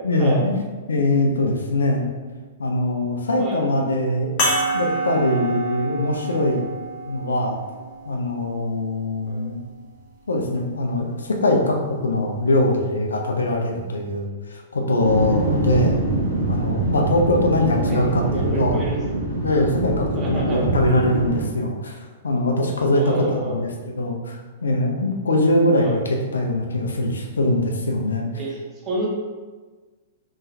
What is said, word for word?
ええ、はい。えーとですね、あの、埼はい。玉でやっぱり面白いのは、あの、そうですね、あの、世界各国の料理が食べられるということで、あの、まあ、東京と何が違うかっていうと、いやいや、世界各国が食べられるんですよ。あの、私数えたことあるんですけど、えーごじゅうぐらいはいけてたような気がするするんですよね。え、そん